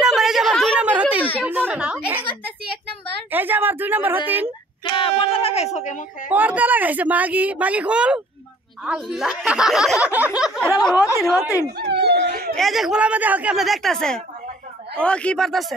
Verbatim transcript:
number এই যে আমার দুই নাম্বার হতিন এই যে করতেছি এক নাম্বার এই যে আমার দুই নাম্বার হতিন পর্দা লাগাইছো কে মুখে পর্দা লাগাইছে মাগি মাগি খোল আল্লাহ এরা আমার হতিন হতিন এই যে গোলামে দেখো কেমনে দেখতাছে ও কি পারতাছে